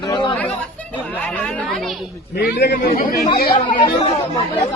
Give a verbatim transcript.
మీ ఇంటి దగ్గర